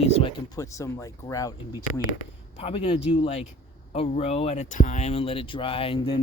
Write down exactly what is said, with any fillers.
so I can put some like grout in between. Probably gonna do like a row at a time and let it dry, and then